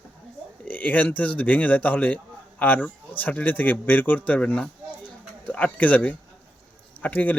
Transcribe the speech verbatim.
এখান থেকে যদি ভেঙে যায় তাহলে আর স্যাটেলাইট থেকে বের করতে পারবেন না, তো আটকে যাবে। আটকে গেলে